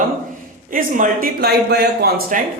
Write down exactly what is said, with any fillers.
is multiplied by a constant